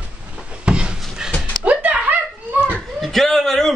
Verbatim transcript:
What the heck, Mark? You get out of my room!